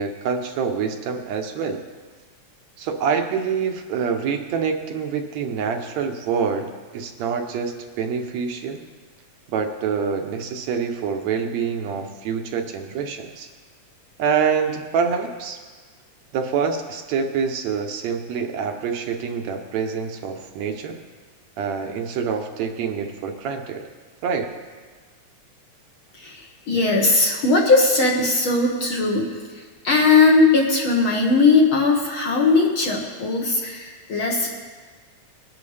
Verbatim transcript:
cultural wisdom as well. So I believe uh, reconnecting with the natural world is not just beneficial but uh, necessary for well-being of future generations. And perhaps the first step is uh, simply appreciating the presence of nature uh, instead of taking it for granted. Right? Yes, what you said is so true. And it reminds me of how nature holds less